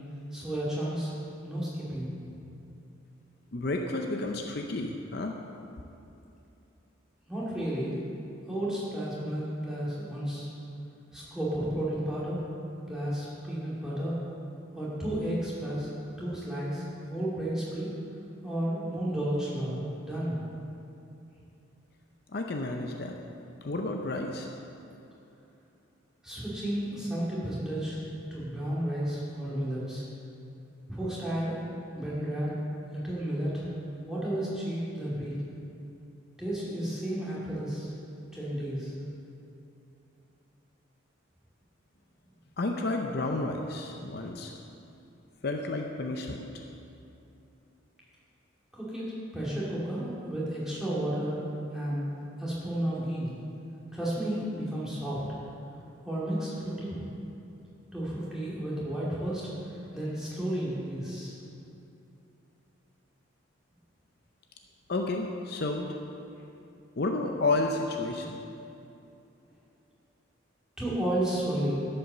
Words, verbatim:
Soya chunks, no skipping. Breakfast becomes tricky, huh? Not really. Oats plus milk plus one s- scoop of protein powder plus peanut butter, or two eggs plus two slices whole grain spread or moondog flour. Done. I can manage that. What about rice? Switching seventy percent to brown rice or millets. Folk style, bread wrap, little millet, whatever is cheap the beat. Taste is same apples, ten days. I tried brown rice once. Felt like punishment. Cook it pressure cooker with extra water and a spoon of ghee. Trust me, it becomes soft. Or mix fifty to fifty with white first, then slowly increase. Okay, so what about oil situation? Two oils only.